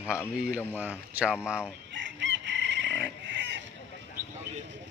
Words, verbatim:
Họa mi lồng Cà Mau. Đấy.